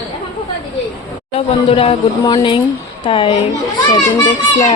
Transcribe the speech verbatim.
Hello বন্ধুরা, good morning. তাই সেদিন দেখছিলাম